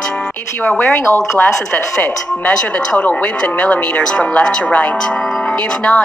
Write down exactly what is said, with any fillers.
If you are wearing old glasses that fit, measure the total width in millimeters from left to right. If not,